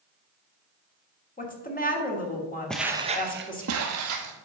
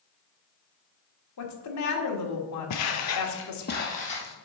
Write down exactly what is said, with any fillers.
“What's the matter, little one?” asked the Squirrel.